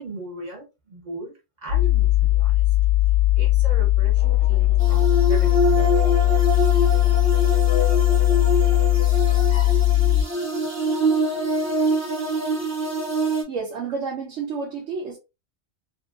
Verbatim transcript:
more real, bold, and emotionally honest. It's a refreshing change from traditional. Yes, another dimension to O T T is